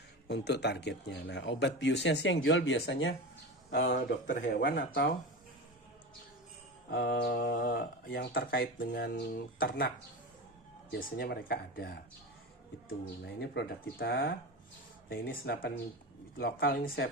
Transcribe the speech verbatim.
untuk targetnya. Nah, obat biusnya sih yang jual biasanya uh, dokter hewan atau uh, yang terkait dengan ternak. Biasanya mereka ada itu. Nah, ini produk kita. Nah, ini senapan lokal, ini saya